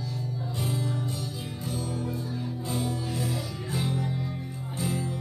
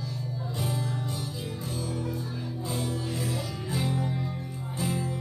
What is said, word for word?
(no speech)